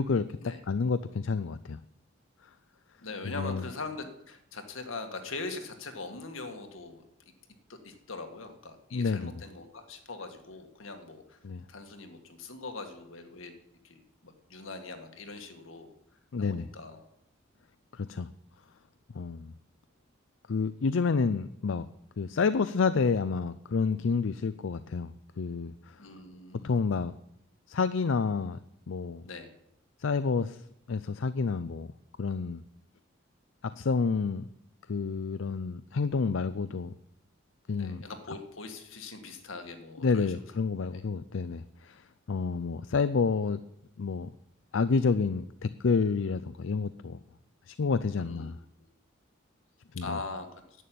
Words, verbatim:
을 이렇게 딱 네. 갖는 것도 괜찮은 것 같아요. 네. 왜냐하면 그 어. 사람들 자체가 그러니까 죄의식 자체가 없는 경우도 있 있더 있더라고요. 그러니까 '이게 네네. 잘못된 건가?' 싶어 가지고 그냥 뭐 네. 단순히 뭐 좀 쓴 거 가지고 왜 왜 이렇게 막 유난이야 막 이런 식으로 네네. 나오니까. 그렇죠. 어. 그 요즘에는 막 그 사이버 수사대에 아마 그런 기능도 있을 것 같아요. 그 음. 보통 막 사기나 뭐 네. 사이버스 에서 사기나 뭐 그런 악성 그런 행동 말고도 네. 그냥 약간 각 보이 보이스 피싱 비슷하게 뭐 그런 네네. 식으로 그런 거 네. 말고도 네네. 어 뭐 사이버 뭐 악의적인 댓글이라든가 이런 것도 신고가 되지 음. 않나 싶은데 아 그쵸.